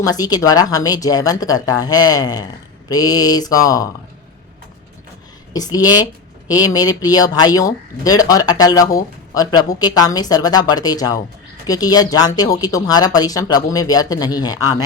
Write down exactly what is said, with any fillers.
मसीह के द्वारा हमें जयवंत करता है। Praise God. इसलिए हे मेरे प्रिय भाइयों, दृढ़ और अटल रहो और प्रभु के काम में सर्वदा बढ़ते जाओ, क्योंकि यह जानते हो कि तुम्हारा परिश्रम प्रभु में व्यर्थ नहीं है। आमीन।